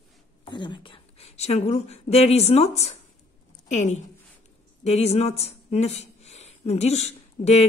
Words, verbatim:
هذا مكان. شنقولوا there is not any. there is not نفي. ما نديرش there